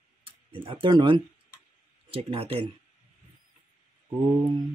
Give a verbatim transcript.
Then after nun, check natin kung